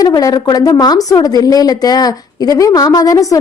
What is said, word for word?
வளர்ற குழந்தை மாம்சோடது இல்ல இல்லத்த, இதவே மாமா தானே